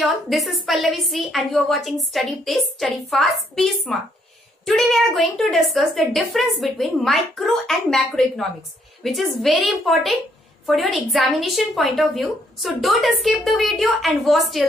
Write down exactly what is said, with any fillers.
All, this is Pallavi Sri and you are watching Study Pace, Study Fast, Be Smart. Today we are going to discuss the difference between micro and macroeconomics, which is very important for your examination point of view. So don't escape the video and watch till